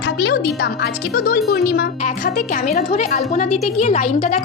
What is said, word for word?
থাকলেও দিতাম, আজকে তো দোল পূর্ণিমা। এক হাতে ক্যামেরা ধরে আলপনা দিতে গিয়ে লাইনটা দেখো